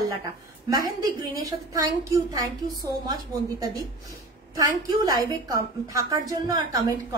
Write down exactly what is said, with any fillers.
পাল্লাটা মেহেন্দি গ্রিনের সাথে। Thank you thank you so much Bandita the, thank you লাইভে থাকার জন্য আর কমেন্ট